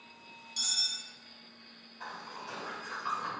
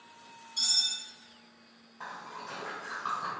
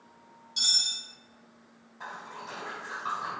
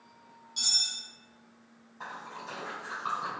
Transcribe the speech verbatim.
(no speech)